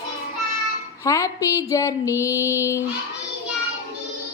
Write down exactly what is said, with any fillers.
Happy journey.